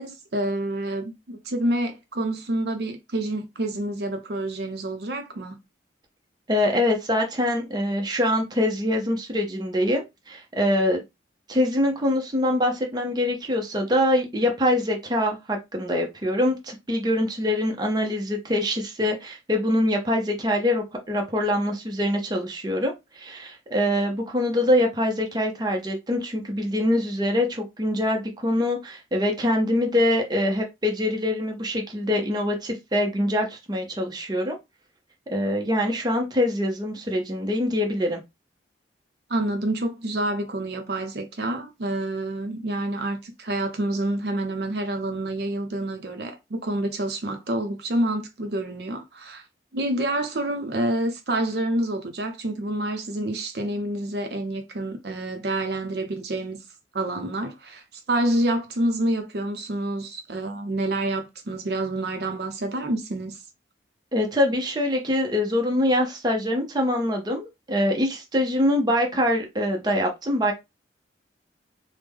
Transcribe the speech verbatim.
Eee, bitirme konusunda bir tejin teziniz ya da projeniz olacak mı? Eee, evet, zaten, eee, şu an tez yazım sürecindeyim. Eee, tezimin konusundan bahsetmem gerekiyorsa da yapay zekâ hakkında yapıyorum. Tıbbi görüntülerin analizi, teşhisi ve bunun yapay zekâ ile rapa raporlanması üzerine çalışıyorum. Eee, bu konuda da yapay zekâyı tercih ettim. Çünkü bildiğiniz üzere çok güncel bir konu ve kendimi de, eee, hep becerilerimi bu şekilde inovatif ve güncel tutmaya çalışıyorum. Eee, yani şu an tez yazım sürecindeyim diyebilirim. Anladım, çok güzel bir konu yapay zekâ. Eee, yani artık hayatımızın hemen hemen her alanına yayıldığına göre bu konuda çalışmak da oldukça mantıklı görünüyor. Bir diğer sorum, eee, stajlarınız olacak. Çünkü bunlar sizin iş deneyiminize en yakın, eee, değerlendirebileceğimiz alanlar. Staj yaptınız mı, yapıyor musunuz? Eee, neler yaptınız? Biraz bunlardan bahseder misiniz? Eee, tabii, şöyle ki, eee, zorunlu yaz stajlarımı tamamladım. Eee, ilk stajımı Baykar'da yaptım. Bay